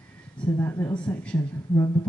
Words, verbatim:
So that little section, run the